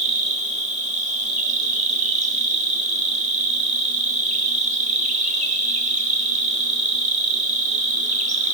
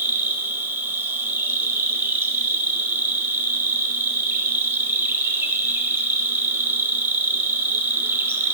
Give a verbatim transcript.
(no speech)